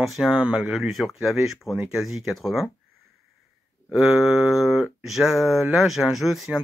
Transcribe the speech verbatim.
ancien, malgré l'usure qu'il avait, je prenais quasi quatre-vingts. Euh, là, j'ai un jeu cylindre